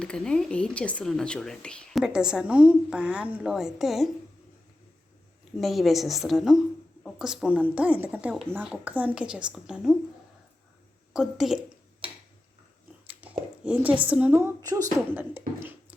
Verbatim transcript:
అందుకనే ఏం చేస్తున్నానో చూడండి. పెట్టేశాను. ప్యాన్లో అయితే నెయ్యి వేసేస్తున్నాను, ఒక స్పూన్ అంతా, ఎందుకంటే నాకు ఒక్కదానికే చేసుకుంటాను. కొద్దిగా ఏం చేస్తున్నానో చూస్తూ ఉండండి.